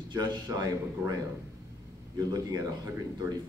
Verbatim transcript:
just shy of a gram, you're looking at one hundred thirty-five